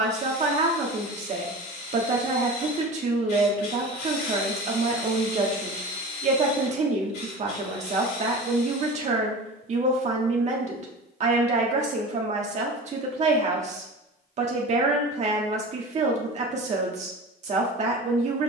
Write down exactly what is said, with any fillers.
Myself I have nothing to say, but that I have hitherto lived without concurrence of my own judgment. Yet I continue to flatter myself that, when you return, you will find me mended. I am digressing from myself to the playhouse, but a barren plan must be filled with episodes. Self that, when you return,